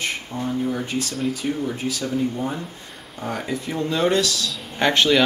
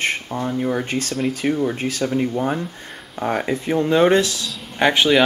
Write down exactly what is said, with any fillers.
on your G seventy-two or G seventy-one. Uh, if you'll notice, actually